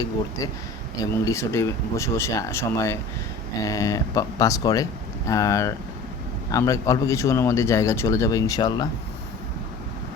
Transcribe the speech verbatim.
ঘুরতে এবং রিসোর্টে বসে বসে সময় পাস করে। আর আমরা অল্প কিছুক্ষণের মধ্যে জায়গা চলে যাবো ইনশাআল্লাহ।